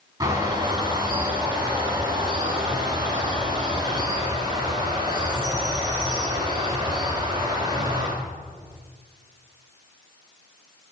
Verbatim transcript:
(no speech)